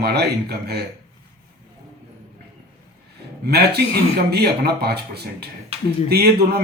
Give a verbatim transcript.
हमारा इनकम है। Matching income भी अपना पांच परसेंट है। तो ये दोनों